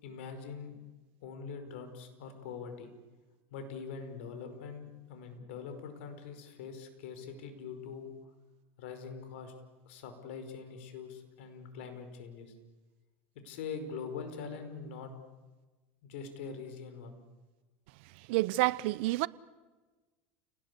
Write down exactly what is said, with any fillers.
imagine only droughts or poverty. But even development, I mean, developed countries face scarcity due to rising cost, supply chain issues, and climate changes. It's a global challenge, not just a region one. Exactly. Even